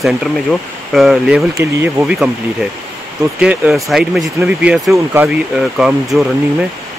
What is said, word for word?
Centre में जो level के लिए वो भी कंप्लीट है। तो उसके साइड में जितने भी पियर्स है उनका भी काम जो रनिंग में